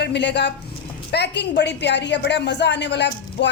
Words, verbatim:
मिलेगा। पैकिंग बड़ी प्यारी है, बड़ा मज़ा आने वाला है।